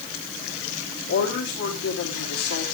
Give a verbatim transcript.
Orders were given to the soldiers